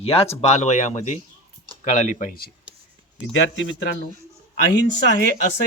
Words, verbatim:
याच बालवयामध्ये कळाली पाहिजे. विद्यार्थी मित्रांनो, अहिंसा हे असं